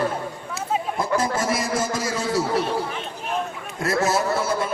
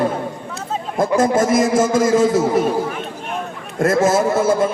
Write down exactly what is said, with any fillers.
మొత్తం పదిహేను వందలు ఈరోజు రేపు ఆరు